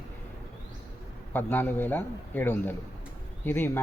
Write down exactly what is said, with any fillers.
పద్నాలుగు వేల ఏడు వందలు. ఇది